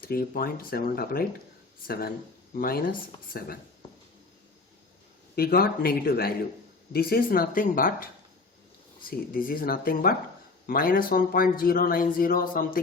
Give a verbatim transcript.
three point seven eight eight seven minus seven. We got negative value. This is nothing but, see, this is nothing but minus one point zero nine zero something